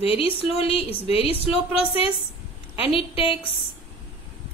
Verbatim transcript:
very slowly is very slow process and it takes